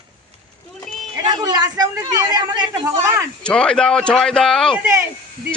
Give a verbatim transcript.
ছয় দাও ছয় দাও